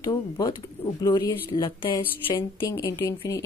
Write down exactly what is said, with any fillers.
तो बहुत ग्लोरियस लगता है, स्ट्रेंथिंग इनटू इन्फिनिटी